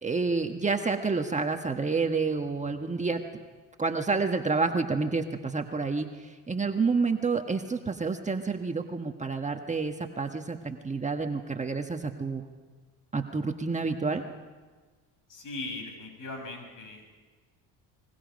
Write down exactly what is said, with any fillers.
Eh, ya sea que los hagas adrede o algún día t cuando sales del trabajo y también tienes que pasar por ahí, ¿en algún momento estos paseos te han servido como para darte esa paz y esa tranquilidad en lo que regresas a tu a tu rutina habitual? Sí, definitivamente.